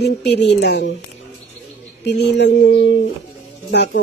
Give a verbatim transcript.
Pili lang. Pili lang yung bako.